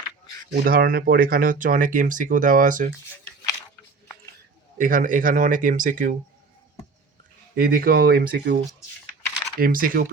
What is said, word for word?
উদাহরণের পর এখানে হচ্ছে অনেক এমসিকিউ দেওয়া আছে, এখানে এখানে অনেক এমসিকিউ, এইদিকেও এমসিকিউ এমসিকিউ